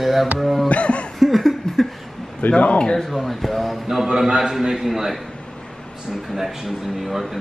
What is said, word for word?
that, bro. They no don't. one cares about my job. No, but imagine making like some connections in New York and